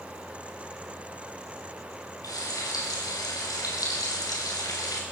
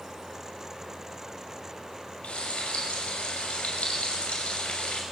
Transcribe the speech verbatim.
(no speech)